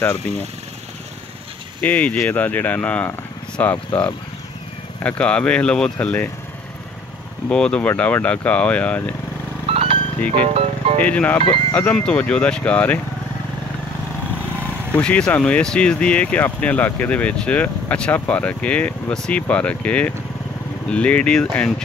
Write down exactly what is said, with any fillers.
डरदियां। ये जे दा जिहड़ा ना हिसाब किताब है। घाह वेख लवो थल्ले बहुत वड्डा वड्डा घाह होया अजे। ठीक है, ये जनाब अदम तवज्जो दा शिकार है। खुशी सानू इस चीज़ दी है कि अपने इलाके दे विच अच्छा पार्क है, वसी पार्क है, लेडीज़ एंड